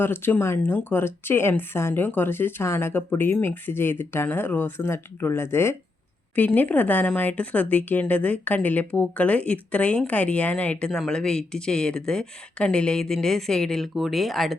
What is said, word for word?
കുറച്ച് മണ്ണും കുറച്ച് എംസാൻഡും കുറച്ച് ചാണകപ്പൊടിയും മിക്സ് ചെയ്തിട്ടാണ് റോസ് നട്ടിട്ടുള്ളത്. പിന്നെ പ്രധാനമായിട്ട് ശ്രദ്ധിക്കേണ്ടത് കണ്ടില്ലേ, പൂക്കൾ ഇത്രയും കരിയാനായിട്ട് നമ്മൾ വെയിറ്റ് ചെയ്യരുത്. കണ്ടില്ലേ, ഇതിൻ്റെ സൈഡിൽ കൂടി അടുത്ത